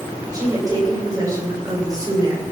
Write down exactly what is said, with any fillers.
She had taken possession of the Sudan.